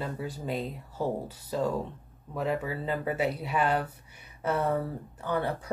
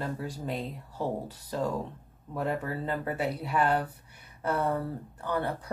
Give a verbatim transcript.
numbers may hold. So whatever number that you have um, on a